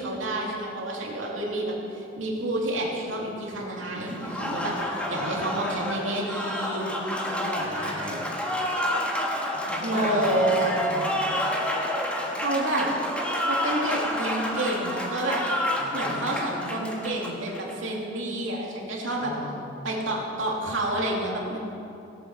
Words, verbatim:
เขาได้ใช่ไหมเพราะว่าฉันก็ไม่มีแบบมีผู้ที่แอบชอบอยู่ที่คณะอยากให้เขาบอกฉันในแง่ดีโอ้เขาแบบเขาเป็นเด็กเรียนเก่งแล้วก็แบบเหมือนเขาสังคมเก่งเป็นแบบเฟรนดี้อ่ะฉันก็ชอบแบบไปตอบตอบเขาอะไรอย่างเงี้ยแบบ